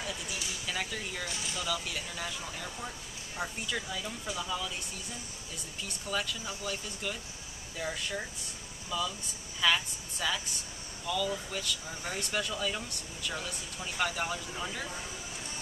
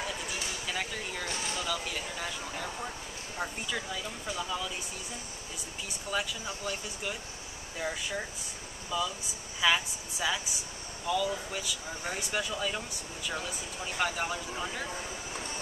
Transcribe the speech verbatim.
At the D D Connector here at the Philadelphia International Airport, our featured item for the holiday season is the Peace Collection of Life is Good. There are shirts, mugs, hats, and sacks, all of which are very special items, which are listed twenty-five dollars and under.